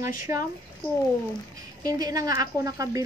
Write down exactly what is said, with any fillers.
Mga shampoo. Hindi na nga ako nakabili